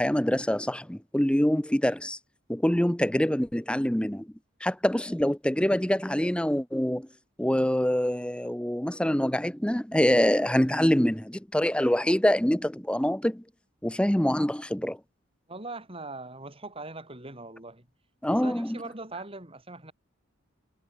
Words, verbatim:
حياة مدرسة يا صاحبي، كل يوم في درس وكل يوم تجربة بنتعلم منها. حتى بص لو التجربة دي جت علينا و... و... ومثلا وجعتنا، آه، هنتعلم منها. دي الطريقة الوحيدة ان انت تبقى ناضج وفاهم وعندك خبرة. والله احنا مضحوك علينا كلنا والله. بس انا اه. نفسي برضه اتعلم اسامح نفسي.